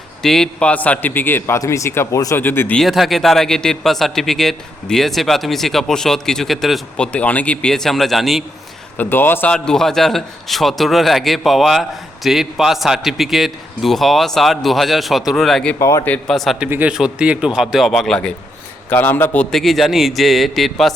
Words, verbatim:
TET pass certificate প্রাথমিক শিক্ষা পর্ষদ যদি দিয়ে থাকে তার আগে টেট পাস সার্টিফিকেট দিয়েছে প্রাথমিক শিক্ষা পর্ষদ, কিছু ক্ষেত্রে প্রত্যেক অনেকেই পেয়েছে আমরা জানি। তো দশ আট দু হাজার সতেরোর আগে পাওয়া টেট পাস সার্টিফিকেট, দশ আট দু হাজার সতেরোর আগে পাওয়া টেট পাস সার্টিফিকেট সত্যিই একটু ভাবতে অবাক লাগে, কারণ আমরা প্রত্যেকেই জানি যে টেট পাস